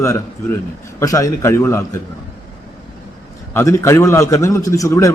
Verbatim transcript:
തരാം ഇവർ തന്നെ. പക്ഷെ അതിന് കഴിവുള്ള ആൾക്കാർ വേണം. അതിന് കഴിവുള്ള ആൾക്കാർ നിങ്ങൾ ചിന്തിച്ചു ഇവിടെ